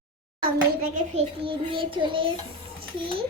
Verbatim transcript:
আমি এটাকে ফেটিয়ে নিয়ে চলে এসেছি।